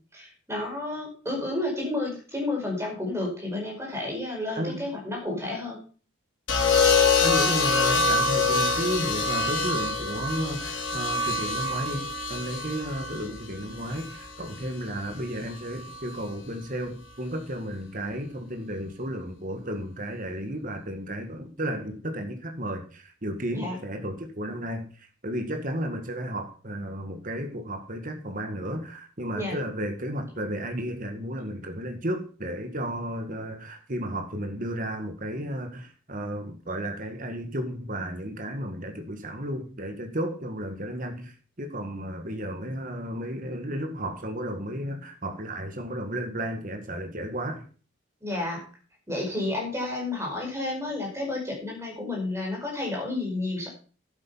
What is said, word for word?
Nó ước ước là chín mươi chín mươi phần trăm cũng được, thì bên em có thể, a, lên cái Ừm. kế hoạch nó cụ thể hơn.那你认为làm thầy cùng cái hiệu quả tối thượng của, ờ, sự kiện năm ngoái đi, em lấy cái, ơ, tự sự kiện năm ngoái, cộng thêm là bây giờ em sẽ yêu cầu bên sale cung cấp cho mình cái thông tin về số lượng của từng cái đại lý và từng cái tức là tất cả những khách mời dự kiến Dạ. sẽ tổ chức của năm nay. Bởi vì chắc chắn là mình sẽ phải họp, ờ, một cái cuộc họp với các phòng ban nữa, nhưng mà tức Dạ. là về kế hoạch và về idea thì anh muốn là mình cần phải lên trước để cho, cho khi mà họp thì mình đưa ra một cái, ơ, ờ, gọi là, cái idea chung và những cái mà mình đã chuẩn bị sẵn luôn để cho chốt cho một lần cho nó nhanh. Chứ còn, ờ, bây giờ mới, ơ, mới đến lúc họp xong bắt đầu mới họp lại, xong bắt đầu mới lên plan thì em sợ là trễ quá. Dạ. Vậy thì anh cho em hỏi thêm á là cái budget năm nay của mình là nó có thay đổi gì nhiều so